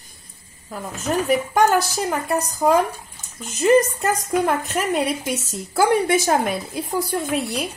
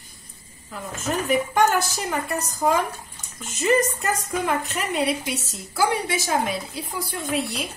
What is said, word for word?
Alors, je ne vais pas lâcher ma casserole jusqu'à ce que ma crème elle épaissit, comme une béchamel. Il faut surveiller